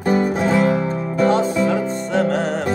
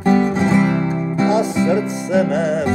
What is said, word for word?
a srdce mé